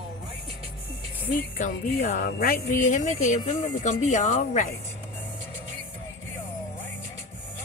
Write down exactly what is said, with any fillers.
We gonna be alright. Do you hear me? Can you feel me? We gonna be alright.